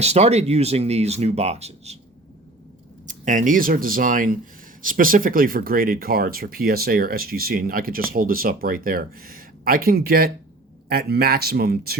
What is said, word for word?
started using these new boxes. And these are designed specifically for graded cards for P S A or S G C. And I could just hold this up right there. I can get at maximum to